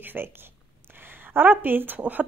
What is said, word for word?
كيفاك رابيد وحط